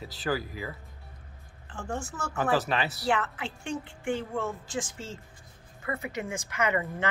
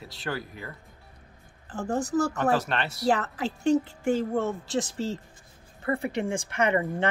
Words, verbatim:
I can show you here. Oh, those look Aren't like, those nice? Yeah, I think they will just be perfect in this pattern.